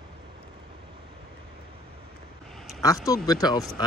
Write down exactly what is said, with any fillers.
Achtung bitte aufs